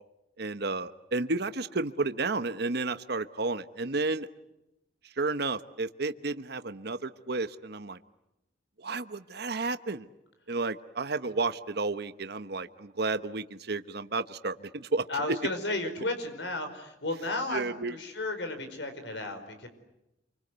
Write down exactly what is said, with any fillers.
And, uh, and dude, I just couldn't put it down, and and then I started calling it, and then, sure enough, if it didn't have another twist, and I'm like, "Why would that happen?" And, like, I haven't watched it all week, and I'm like, I'm glad the weekend's here 'cause I'm about to start binge I was watching. gonna say you're twitching now. Well, now Yeah, I'm for dude. sure gonna be checking it out becau